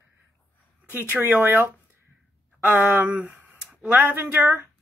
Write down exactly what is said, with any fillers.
tea tree oil, um, lavender,